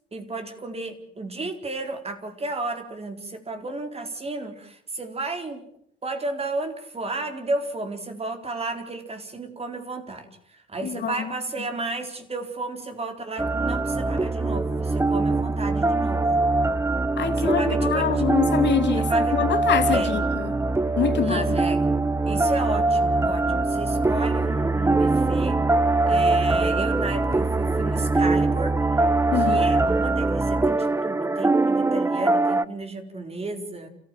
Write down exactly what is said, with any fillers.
e pode comer o dia inteiro, a qualquer hora. Por exemplo, você pagou num cassino, você vai, pode andar onde que for, ah, me deu fome, você volta lá naquele cassino e come à vontade. Aí você vai, passeia mais, te deu fome, você volta lá e não precisa pagar de novo, você come à vontade de novo. Ai, que legal, tipo, não sabia disso, vou botar essa é, dica, muito bom. É, isso é ótimo, ótimo, você escolhe um buffet, é, eu na época eu fui, fui no Excalibur, que é uma delícia, tem de tudo, tem comida italiana, tem comida japonesa,